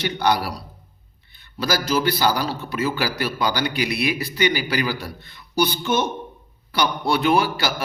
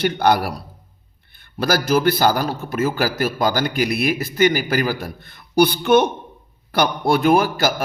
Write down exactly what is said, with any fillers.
गतिशील आगम, मतलब जो भी साधन का प्रयोग करते उत्पादन के लिए स्थिर नहीं परिवर्तन, उसको का जो